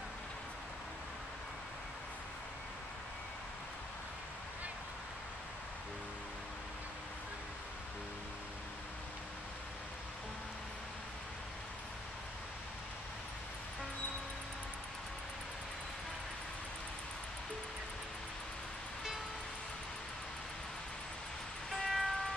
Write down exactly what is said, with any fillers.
(no speech)